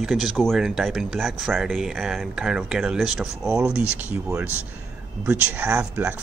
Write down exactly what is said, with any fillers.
You can just go ahead and type in Black Friday and kind of get a list of all of these keywords which have Black